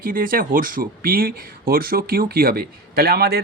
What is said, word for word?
কী দিয়েছে Harsh, P Harsh Q কী হবে, তাহলে আমাদের